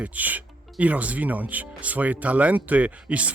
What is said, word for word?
i rozwinąć swoje talenty i swoje